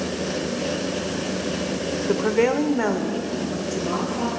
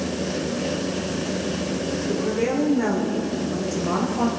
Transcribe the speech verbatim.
The prevailing melody is one o'clock